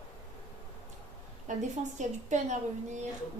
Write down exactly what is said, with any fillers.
La défense qui a du peine à revenir.